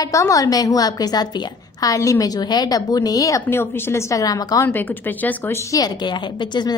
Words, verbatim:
पम और मैं हूँ आपके साथ प्रिया। हाल ही में जो है डब्बू ने अपने ऑफिशियल इंस्टाग्राम अकाउंट पे कुछ पिक्चर्स को शेयर किया है। पिक्चर्स में